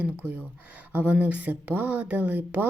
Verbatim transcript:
а вони все падали, падали.